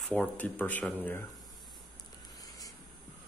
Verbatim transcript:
forty percent ya.